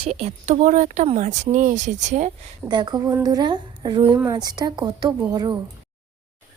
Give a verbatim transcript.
সে এত বড় একটা মাছ নিয়ে এসেছে। দেখো বন্ধুরা, রুই মাছটা কত বড়।